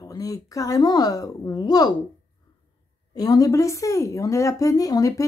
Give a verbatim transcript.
On est carrément... Waouh! Et on est blessé, et on est, peiné, on est